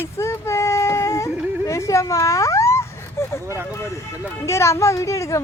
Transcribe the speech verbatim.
super பேசுமா இங்க ஒரு அம்மா வீடியோ எடுக்கிற